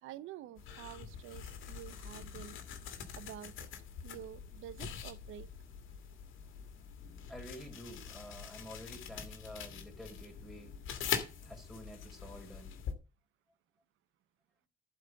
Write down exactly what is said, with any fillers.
I know how stressed you have been about it. You deserve a break. I really do. Uh, I'm already planning a little getaway as soon as it's all done.